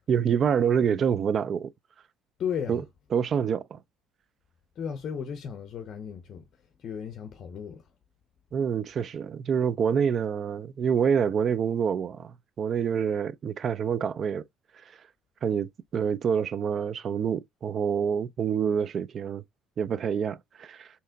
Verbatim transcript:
有一半儿都是给政府打工，对呀、都都上缴了。对啊，所以我就想着说，赶紧就就有点想跑路了。嗯，确实，就是说国内呢，因为我也在国内工作过啊，国内就是你看什么岗位了，看你呃做到什么程度，然后工资的水平也不太一样。